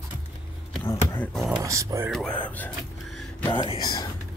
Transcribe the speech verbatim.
All right, oh, spider webs. Nice.